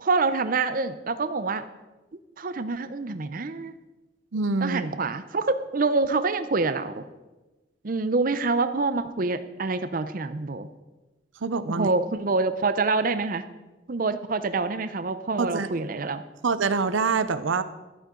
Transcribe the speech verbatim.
พ่อเราทำหน้าอึ้งแล้วก็งงว่าพ่อทำหน้าอึ้งทำไมนะก็หันขวาเขาก็ลุงเขาก็ยังคุยกับเราอืมรู้ไหมคะว่าพ่อมาคุยอะไรกับเราทีหลังคุณโบเขาบอกว่าโอ้คุณโบพอจะเล่าได้ไหมคะคุณโบพอจะเดาได้ไหมคะว่าพ่อเราคุยอะไรกับเราพอจะเดาได้แบบว่า